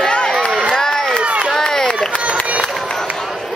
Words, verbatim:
Nice, good.